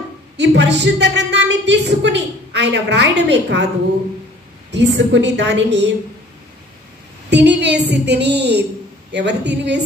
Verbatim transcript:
ఈ పరిశుద్ధ గ్రంథాన్ని తీసుకుని ఆయన వ్రాయడమే కాదు, తీసుకుని దానిని తినివేసి తిని ఎవరు తినివేసి